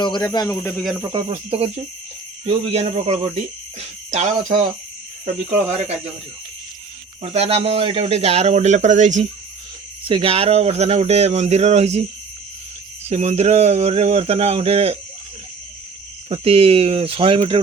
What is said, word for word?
କରିବା ପାଇଁ ଆମେ ଗୋଟେ ବିଜ୍ଞାନ ପ୍ରକଳ୍ପ ପ୍ରସ୍ତୁତ କରିଛୁ। ଯେଉଁ ବିଜ୍ଞାନ ପ୍ରକଳ୍ପଟି ତାଳ ଗଛର ବିକଳ୍ପ ଭାବରେ କାର୍ଯ୍ୟ କରିବ। ବର୍ତ୍ତମାନ ଆମ ଏଇଟା ଗୋଟେ ଗାଁର ମଡ଼େଲ କରାଯାଇଛି। ସେ ଗାଁର ବର୍ତ୍ତମାନ ଗୋଟେ ମନ୍ଦିର ରହିଛି। ସେ ମନ୍ଦିରରେ ବର୍ତ୍ତମାନ ଗୋଟେ ପ୍ରତି ଶହେ ମିଟର